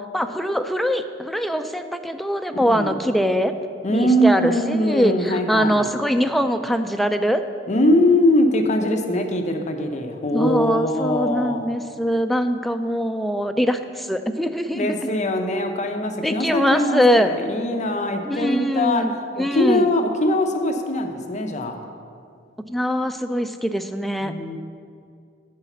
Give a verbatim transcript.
まあ、古古い古い温泉だけど、でも、あの、綺麗うーにしてあるし、ん、うん、はいはあの、すごいはい。い日本を感じられる。うーん、っていう感じですね、聞いてる限り。そう、そうなんでほお。す。なんかもうリラックス ですよね、わかります。気できのます。うーん、う利います。いいな、行ってみたい。沖ん。縄沖縄すごい好きなんですね、じゃあ。沖縄はすごい好きですうーね。ん。